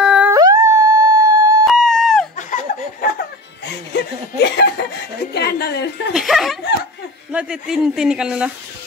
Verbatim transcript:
candle ल त्यो तिन तिन निकाल्नु ल